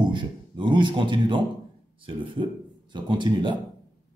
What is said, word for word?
rouge. Le rouge continue donc, c'est le feu, ça continue là.